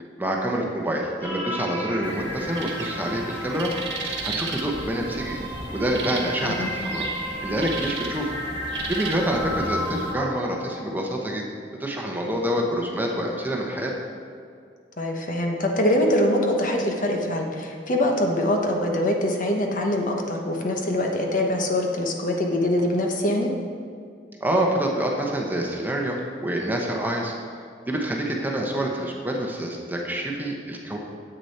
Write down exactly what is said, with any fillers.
مع كاميرا موبايل، لمّا تدوس على زرار الريموت مثلًا وتبُص عليه بالكاميرا، هتشوف الضوء بنفسجي، وده ده الأشعة الانفجار اللي عينك مش بتشوفه. في فيديوهات على فكرة زي التشجيع المغناطيسي ببساطة جدًا، بتشرح الموضوع دوّة برسومات وأمثلة من حياتنا. طيب فهمت. طب تجربة الريموت وضحت لي الفرق فعلا. في بقى تطبيقات أو أدوات تساعدني أتعلم أكتر وفي نفس الوقت أتابع صور التلسكوبات الجديدة دي بنفسي يعني؟ آه، في تطبيقات مثلًا زي stellarium وNASA Eyes، دي بتخلّيكِ تتابعي صور التلسكوبات وتستكشفي الكون